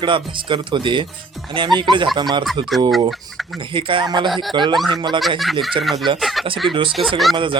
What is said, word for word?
इकडं अभ्यास करत होते आणि आम्ही इकडे झाप्या मारत होतो. मग हे काय आम्हाला हे कळलं नाही, मला काय हे लेक्चरमधलं त्यासाठी दोस्त सगळं माझं